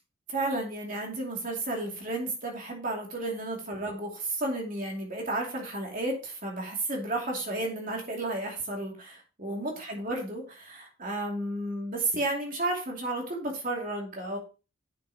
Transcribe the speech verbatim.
فعلًا يعني عندي مسلسل Friends ده باحب على طول إن أنا أتفرّجه، خصوصًا إني يعني بقيت عارفة الحلقات، فباحس براحة شوية إن أنا عارفة إيه اللي هيحصل، ومضحك برضه. آمم، بس يعني مش عارفة، مش على طول باتفرّج.